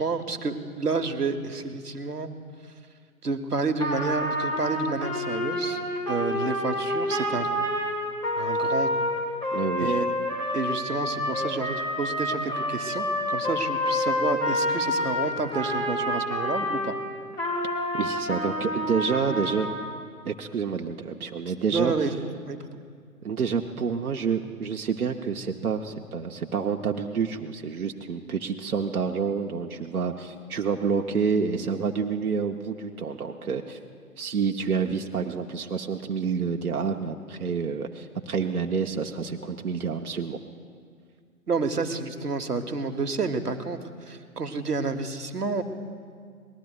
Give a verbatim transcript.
Parce que là, je vais essayer effectivement de parler d'une manière, de te parler d'une manière sérieuse. Euh, les voitures, c'est un, un grand coup. Oui, oui. Et, et justement, c'est pour ça que j'ai envie de te poser déjà quelques questions. Comme ça, je puisse savoir est-ce que ce sera rentable d'acheter une voiture à ce moment-là ou pas. Oui, c'est ça. Donc, déjà, déjà, excusez-moi de l'interruption, mais déjà, non, non, mais, mais... déjà pour moi, je, je sais bien que c'est pas, c'est pas, c'est pas rentable du tout. C'est juste une petite somme d'argent dont tu vas, tu vas bloquer et ça va diminuer au bout du temps. Donc, euh, si tu investis par exemple soixante mille dirhams, après, euh, après une année, ça sera cinquante mille dirhams seulement. Non, mais ça, c'est justement ça, tout le monde le sait. Mais par contre, quand je te dis un investissement,